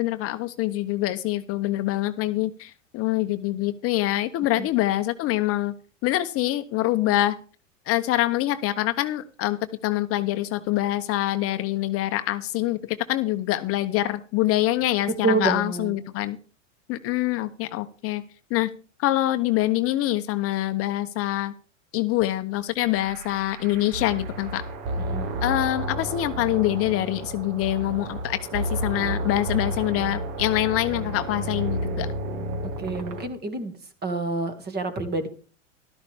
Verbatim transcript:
Bener Kak, aku setuju juga sih itu, bener banget lagi. Oh jadi gitu ya, itu berarti Mhm. bahasa tuh memang bener sih ngerubah, eee, cara melihat ya karena kan, mmm, ketika mempelajari suatu bahasa dari negara asing gitu, kita kan juga belajar budayanya ya secara Betul nggak langsung banget. gitu kan. Mhm, oke oke. Nah, kalau dibandingin nih sama bahasa ibu ya, maksudnya bahasa Indonesia gitu kan Kak. Mhm. Mmm, apa sih yang paling beda dari segi gaya ngomong atau ekspresi sama bahasa-bahasa yang udah yang lain-lain yang Kakak kuasain juga? Oke, mungkin ini s eee, secara pribadi